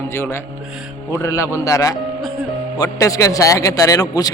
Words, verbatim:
ಜೀವನ ಹುಡ್ರೆಲ್ಲ ಬಂದಾರ ಹೊಟ್ಟೆಸ್ಕೊಂಡು ಸಾಯಕತ್ತಾರೇನೋ ಕೂಸ್